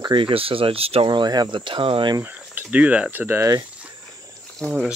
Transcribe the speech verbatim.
Creek is because I just don't really have the time to do that today. Oh,